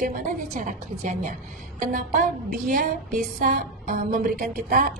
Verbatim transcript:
bagaimana dia cara kerjanya, kenapa dia bisa uh, memberikan kita